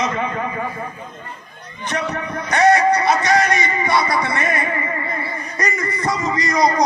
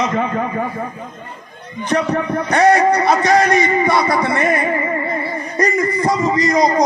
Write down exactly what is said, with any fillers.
जब एक अकेली ताकत ने इन सब वीरों को